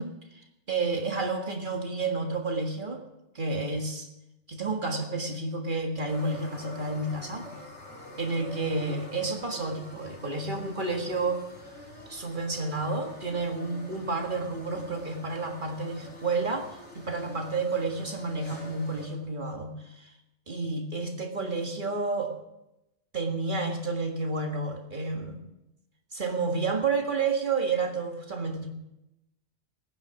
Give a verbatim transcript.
Eh, es algo que yo vi en otro colegio, que es, que este es un caso específico que, que hay un colegio acá cerca de mi casa, en el que eso pasó, tipo, el colegio es un colegio subvencionado, tiene un, un par de rubros, creo que es para la parte de escuela y para la parte de colegio se maneja como un colegio privado. Y este colegio tenía esto de que, bueno, em, se movían por el colegio y era todo justamente